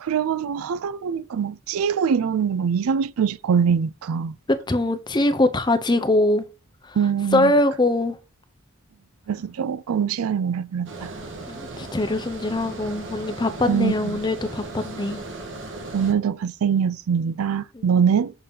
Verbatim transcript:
그래가지고 하다 보니까 막 찌고 이러는 게 막 이, 삼십 분씩 걸리니까. 그쵸. 찌고 다지고 음, 썰고 그래서 조금 시간이 오래 걸렸다. 재료 손질하고 언니 바빴네요. 음, 오늘도 바빴네. 오늘도 갓생이었습니다. 너는?